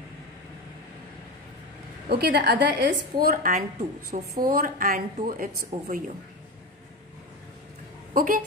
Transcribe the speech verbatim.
Okay, the other is four and two. So four and two, it's over here. Okay,